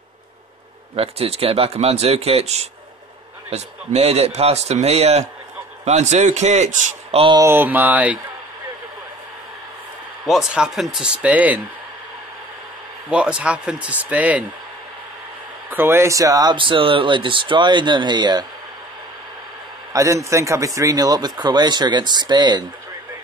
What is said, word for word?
Rakitic getting back at Mandzukic. Has made it past him here. Mandzukic! Oh my... What's happened to Spain? What has happened to Spain? Croatia absolutely destroying them here. I didn't think I'd be three nil up with Croatia against Spain.